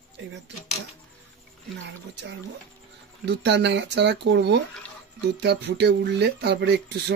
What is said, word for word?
এবার দুধটা নাড়বো চাড়বো, দুধটা নাড়াচাড়া করবো। দুধটা ফুটে উঠলে তারপরে একটু